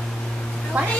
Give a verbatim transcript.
Bye.